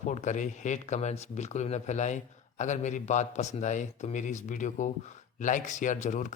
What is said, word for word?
Support करें, hate comments बिल्कुल भी ना फैलाएं। अगर मेरी बात पसंद आए तो मेरी इस वीडियो को लाइक शेयर ज़रूर